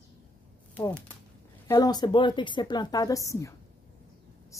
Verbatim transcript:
Ó, ela é uma cebola que tem que ser plantada assim, ó.